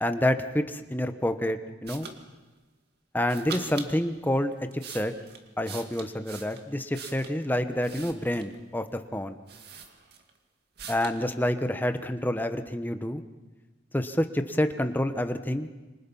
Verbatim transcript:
and that fits in your pocket, you know. And there is something called a chipset. I hope you also aware that this chipset is like that, you know, brain of the phone, and just like your head control everything you do, so so chipset control everything